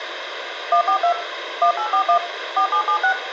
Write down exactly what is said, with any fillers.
(no speech)